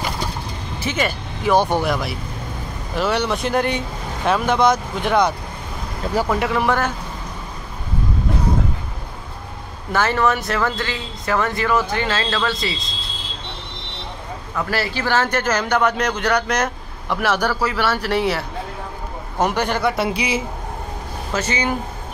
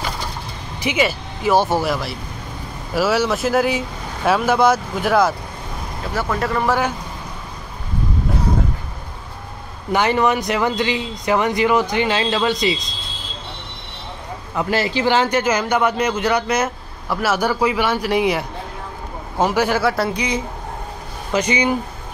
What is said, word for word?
ठीक है, ये ऑफ हो गया भाई। Royal machinery, Ahmedabad, Gujarat. अपना कॉन्टेक्ट नंबर है nine one seven three seven zero three nine double six. अपना एक ही ब्रांच है जो अहमदाबाद में है, गुजरात में है। अपना अदर कोई ब्रांच नहीं है। कंप्रेसर का टंकी, मशीन,